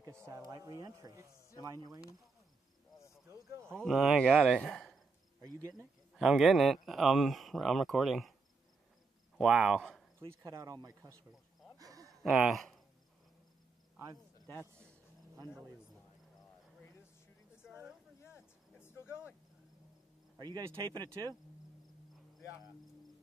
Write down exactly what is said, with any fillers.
A satellite re-entry. Am I in your lane? Still going. No, I got it. Are you getting it? I'm getting it. Um, I'm recording. Wow. Please cut out all my cuss words. Ah. Uh, I've. That's unbelievable. It's not over yet. It's still going. Are you guys taping it too? Yeah.